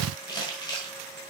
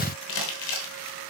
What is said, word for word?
(no speech)